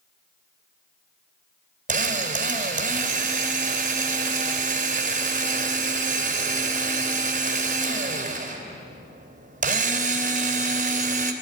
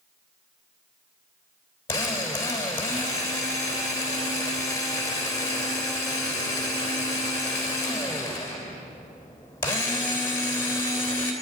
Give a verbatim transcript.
(no speech)